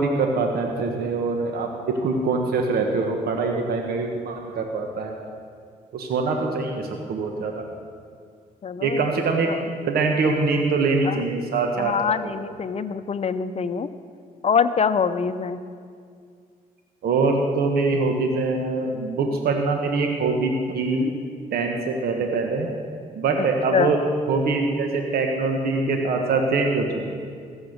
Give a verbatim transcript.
नहीं कर पाता अच्छे से, और आप बिल्कुल कॉन्शियस रहते हो, पढ़ाई लिखाई में भी मन कर पाता है। तो सोना तो चाहिए सबको बहुत ज्यादा। चलो। एक कम से कम एक प्लेंटी ऑफ नींद तो लेनी हाँ चाहिए सात से आठ हाँ, घंटे लेनी चाहिए, बिल्कुल लेनी चाहिए। और क्या हॉबीज हैं? और तो मेरी हॉबीज है, बुक्स पढ़ना मेरी एक हॉबी थी टेंथ से पहले पहले। बट अब अच्छा। हॉबी जैसे टेक्नोलॉजी के साथ साथ चेंज हो चुकी है।